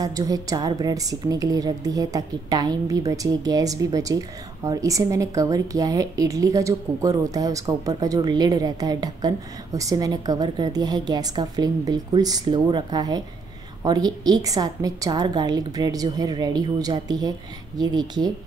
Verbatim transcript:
जो है चार ब्रेड सेकने के लिए रख दी है ताकि टाइम भी बचे, गैस भी बचे। और इसे मैंने कवर किया है इडली का जो कुकर होता है उसका ऊपर का जो लिड रहता है ढक्कन, उससे मैंने कवर कर दिया है। गैस का फ्लेम बिल्कुल स्लो रखा है और ये एक साथ में चार गार्लिक ब्रेड जो है रेडी हो जाती है। ये देखिए